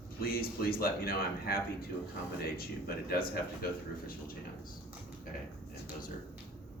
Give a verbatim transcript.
please, please let me know. I'm happy to accommodate you, but it does have to go through official channels, okay? And those are